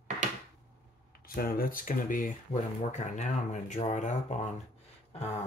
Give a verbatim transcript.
So that's going to be what I'm working on now. I'm going to draw it up on um,